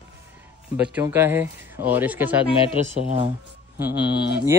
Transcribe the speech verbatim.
बच्चों का है और इसके साथ मैट्रेस है। हाँ ये